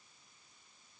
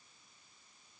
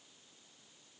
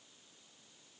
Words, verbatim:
(no speech)